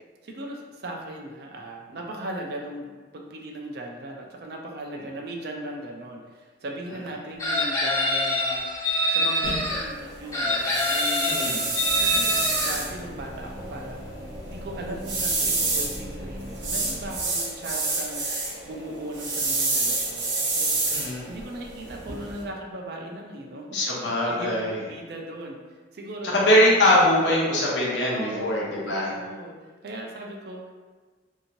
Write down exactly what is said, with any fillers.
Siguro sa'kin, ah, napakahalaga nung pagpili ng genre at saka napakahalaga na may genre-ng gano'n. Sabihin na natin yung genre na sa mga humor, comedy. Mm. Kasi dati nung bata ako parang di ko alam kung saan ko ipupwede yung sarili ko. Meron ba akong tsansang bumuo ng sariling relasyon? Kasi hindi ko nakikita puro lalaki babae lang eh, 'no? Hindi ako Sabagay. bida dun. Siguro Tsaka very taboo pa yung usapin yan before, Oo, 'di ba? oo. Kaya sabi ko